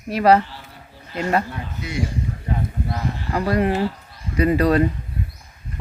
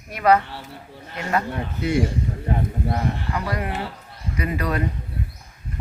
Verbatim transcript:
มีบ่เห็นบ่อาชีพอาจารย์ก็ได้เอาเบิ่งดุนๆ